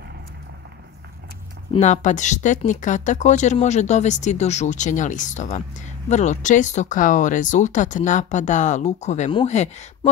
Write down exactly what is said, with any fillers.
Napad štetnika također može dovesti do žućenja listova. Vrlo često kao rezultat napada lukove muhe